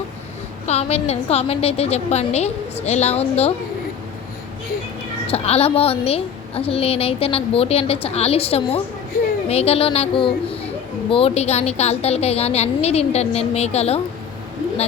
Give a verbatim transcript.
Comment comment అయితే చెప్పండి ఎలా ఉందో. చాలా బాగుంది అసలు. నేనైతే నాకు బోటి అంటే చాలా ఇష్టము. మేకలో నాకు బోటి కానీ కాలుతలకాయ కానీ అన్నీ తింటాను నేను మేకలో.